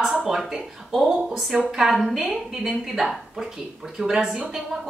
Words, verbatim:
passaporte ou o seu carnê de identidade. Por quê? Porque o Brasil tem uma